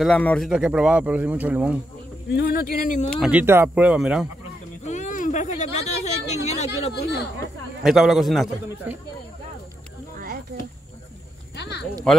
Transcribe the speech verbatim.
Es la mejorcita que he probado, pero sin mucho limón. No, no tiene limón. Aquí está la prueba, mira. Mmm, pero es que de plata no sé de quién era, aquí lo puse. ¿Esta vos la cocinaste? Sí. Hola.